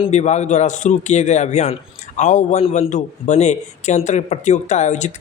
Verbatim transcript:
विभाग द्वारा शुरू किए गए अभियान आओ वन बंधु बने के अंतर्गत प्रतियोगिता आयोजित